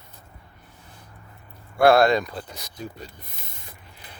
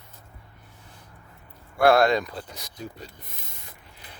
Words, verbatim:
Well, I didn't put the stupid